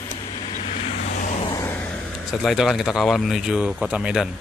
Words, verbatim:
Setelah itu akan kita kawal menuju kota Medan.